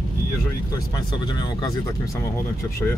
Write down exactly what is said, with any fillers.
I jeżeli ktoś z Państwa będzie miał okazję takim samochodem się przejechać,